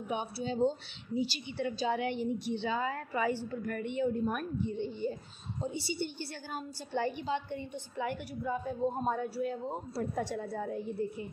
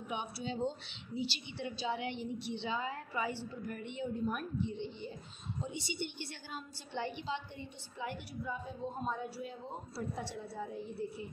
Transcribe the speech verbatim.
Stock जो है वो नीचे की तरफ जा रहा है, यानी गिर रहा है, प्राइस ऊपर बढ़ रही है और डिमांड गिर रही है। और इसी तरीके से अगर हम सप्लाई की बात करें तो सप्लाई का जो ग्राफ है वो हमारा जो है वो बढ़ता चला जा रहा है। ये देखें,